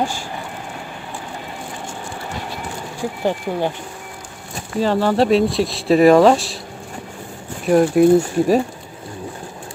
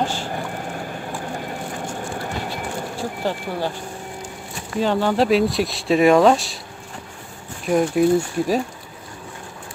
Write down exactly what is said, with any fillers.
Çok tatlılar. Bir yandan da beni çekiştiriyorlar. Gördüğünüz gibi.